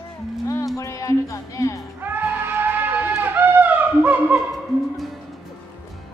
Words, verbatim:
うん、これやるだね。